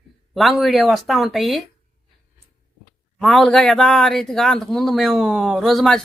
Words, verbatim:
Long video వస్తూ ఉంటాయి. మామూలుగా యథారీతిగా అంతకుముందు మేము రోజు మార్చి